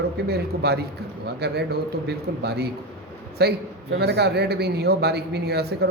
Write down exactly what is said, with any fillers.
कि बिल्कुल बारीक कर लो, अगर रेड हो तो बिल्कुल बारीक हो, सही। फिर मैंने कहा रेड भी नहीं हो बारीक भी नहीं हो, ऐसे करो